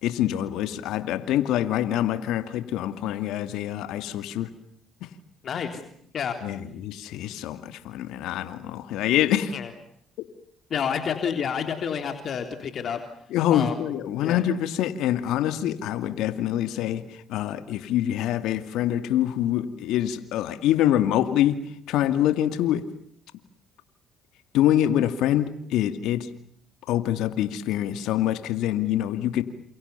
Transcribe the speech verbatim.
It's enjoyable. It's I, I think like right now my current playthrough I'm playing as a uh, ice sorcerer. Nice. Yeah. Man, it's, it's so much fun, man. I don't know. Like it. Yeah. No, I definitely yeah, I definitely have to to pick it up. Oh, um, one hundred percent. And honestly, I would definitely say uh, if you have a friend or two who is uh, like even remotely trying to look into it, doing it with a friend it it opens up the experience so much because then you know you could